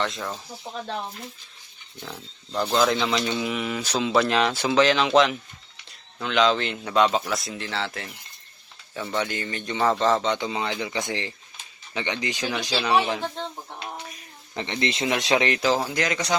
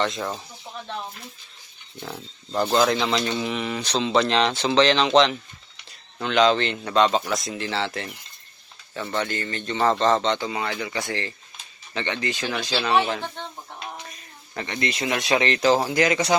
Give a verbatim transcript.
Siya, oh. Napakadami. Yan. Bago rin naman yung sumba niya. Sumba yan ng kwan. Yung lawin. Nababaklasin din natin. Yan, bali. Medyo mahaba-haba itong mga idol kasi nag-additional siya ng kwan. Nag-additional siya rito. Hindi rin kasama.